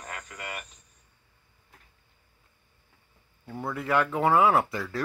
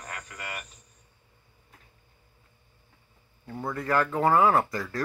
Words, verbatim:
after that. And what do you got going on up there, dude?